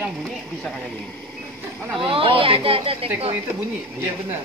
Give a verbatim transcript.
Yang bunyi bisa kayak gini. Kan ada yang oh, oh iya, teko, ada, ada teko. Teko itu bunyi. Iya benar.